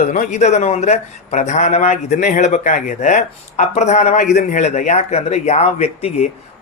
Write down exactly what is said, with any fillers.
ಇದದನೋ ಅಂದರೆ ಪ್ರಧಾನವಾಗಿ ಇದನ್ನೇ ಹೇಳಬೇಕಾಗಿದೆ, ಅಪ್ರಧಾನವಾಗಿ ಇದನ್ನು ಹೇಳಿದ. ಯಾಕಂದರೆ ಯಾವ ವ್ಯಕ್ತಿಗೆ